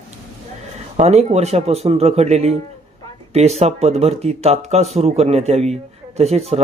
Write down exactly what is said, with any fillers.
अनेक वर्षापासून रखडलेली पेसा पदभरती तात्काळ सुरू करण्यात यावी, तसेच